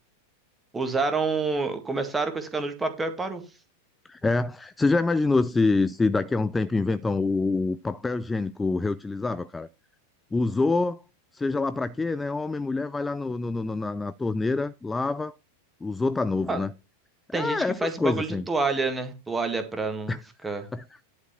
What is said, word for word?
Usaram, começaram com esse canudo de papel e parou. É. Você já imaginou se, se daqui a um tempo inventam o papel higiênico reutilizável, cara? Usou, seja lá para quê, né? Homem, mulher, vai lá no, no- no- na, na torneira, lava, usou, tá novo, Ah, né? tem gente É, que faz essas esse coisas bagulho de assim. toalha, né? Toalha pra não ficar.